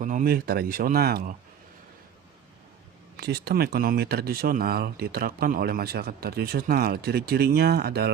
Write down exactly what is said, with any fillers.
Ekonomi tradisional. Sistem ekonomi tradisional diterapkan oleh masyarakat tradisional. Ciri-cirinya adalah